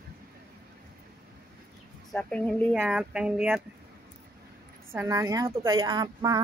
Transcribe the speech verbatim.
Saya pengen lihat, pengen lihat sananya tuh kayak apa.